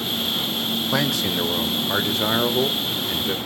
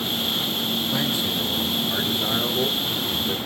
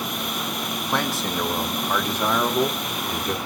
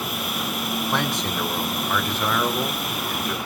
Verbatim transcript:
Plants in the room are desirable and good.